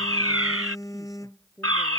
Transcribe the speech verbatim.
Isso, foi bom.